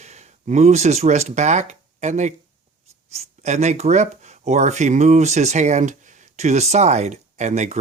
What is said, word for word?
moves his wrist back and they and they grip, or if he moves his hand to the side and they grip.